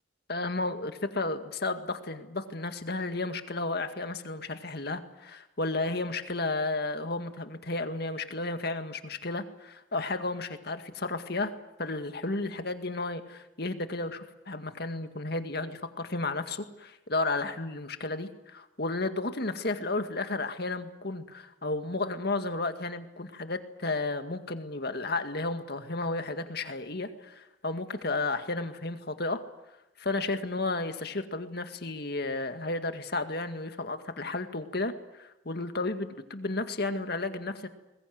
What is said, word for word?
آه، مو- الفكرة بسبب ضغط الضغط النفسي ده، هل هي مشكلة هو واقع فيها مثلا ومش عارف يحلها، ولا هي مشكلة هو مت- متهيأ له إن هي مشكلة وهي فعلا مش مشكلة، أو حاجة هو مش هيتعرف يتصرف فيها. فالحلول للحاجات دي إن هو يهدى كده ويشوف مكان يكون هادي يقعد يفكر فيه مع نفسه، يدور على حلول للمشكلة دي. وإن الضغوط النفسية في الأول وفي الآخر أحيانا بتكون، أو مغ- معظم الوقت يعني بتكون حاجات آه، ممكن يبقى العقل هو متوهمة وهي حاجات مش حقيقية، أو ممكن تبقى أحيانا مفاهيم خاطئة. فانا شايف ان هو يستشير طبيب نفسي آه، هيقدر يساعده يعني ويفهم اكتر لحالته وكده. والطبيب الطب النفسي يعني والعلاج النفسي